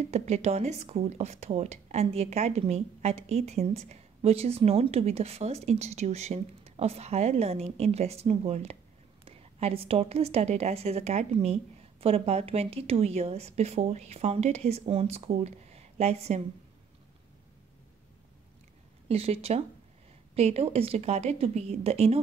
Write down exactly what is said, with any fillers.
the Platonist school of thought and the academy at Athens, which is known to be the first institution of higher learning in Western world. Aristotle studied at his academy for about twenty-two years before he founded his own school, Lyceum. Literature. Plato is regarded to be the innovator